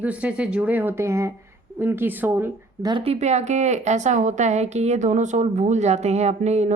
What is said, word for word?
दूसरे से जुड़े होते हैं उनकी सोल। धरती पे आके ऐसा होता है कि ये दोनों सोल भूल जाते हैं अपने